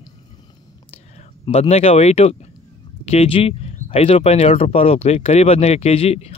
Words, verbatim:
ಬದನೆಕಾಯಿ white K G ಐದು ರೂಪಾಯಿಂದ ಏಳು ರೂಪಾಯಿ ಹೋಗ್ತದೆ. ಕರಿ ಬದನೆಕಾಯಿ ಕೆ ಜಿ